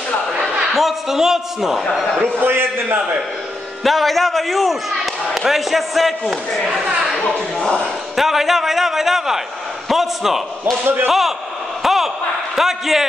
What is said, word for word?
Mocno, mocno! Rób po jednym nawet! Dawaj, dawaj, już! dwadzieścia sekund! Dawaj, dawaj, dawaj, dawaj! Mocno! Mocno hop! Hop! Tak jest!